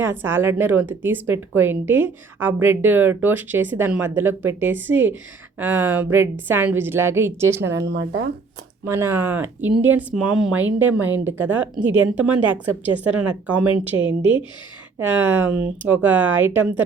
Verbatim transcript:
ఆ సాలడ్నే రొంత తీసి పెట్టుకోయింటి. ఆ బ్రెడ్ టోస్ట్ చేసి దాని మధ్యలోకి పెట్టేసి బ్రెడ్ శాండ్విచ్ లాగా ఇచ్చేసినాను అనమాట. మన ఇండియన్స్ మామ్ మైండే మైండ్ కదా, ఇది ఎంతమంది యాక్సెప్ట్ చేస్తారో నాకు కామెంట్ చేయండి. ఒక ఐటమ్